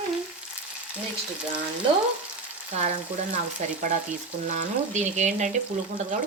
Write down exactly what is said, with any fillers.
Next దానిలో కారం కూడా నాకు సరిపడా తీసుకున్నాను. దీనికి ఏంటంటే పులుపు ఉంటుంది కాబట్టి